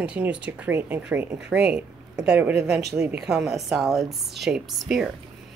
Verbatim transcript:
continues to create and create and create, that it would eventually become a solid shaped sphere.